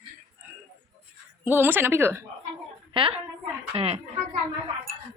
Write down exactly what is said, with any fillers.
งูบอกมึงใส่น้ำพริกเหรอฮะเออ